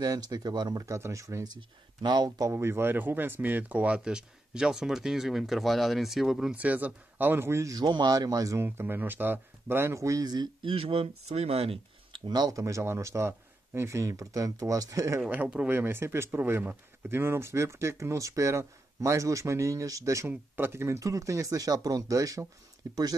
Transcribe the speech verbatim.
antes de acabar o mercado de transferências. Naldo, Paulo Oliveira, Rubem Semedo, Coates, Gelson Martins, William Carvalho, Adrien Silva, Bruno César, Alan Ruiz, João Mário, mais um que também não está, Brian Ruiz e Islam Slimani. O Naldo também já lá não está. Enfim, portanto, lá está, é, é o problema, é sempre este problema. Continuo a não perceber porque é que não se esperam mais duas maninhas, deixam praticamente tudo o que têm a se deixar pronto, deixam, e depois